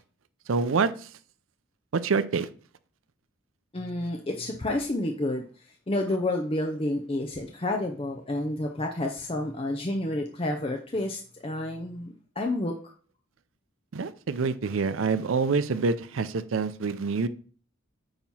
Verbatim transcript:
So what's what's your take? Mm, it's surprisingly good. You know, the world building is incredible, and the plot has some uh, genuinely clever twist. I'm I'm hooked. That's a great to hear. I'm always a bit hesitant with new